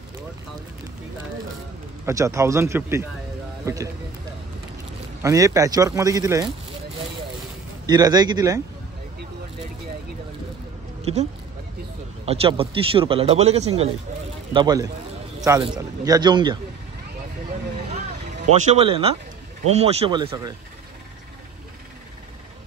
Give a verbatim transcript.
अच्छा thousand fifty okay. आणि हे पॅचवर्क मध्ये कितीला आहे? ही रजाई कितीला आहे? किती? अच्छा बत्तीसशे रुपयाला. डबल आहे का सिंगल आहे? डबल आहे. चालेल चालेल घ्या जेवून घ्या. वॉशेबल आहे ना? होम वॉशेबल आहे सगळे.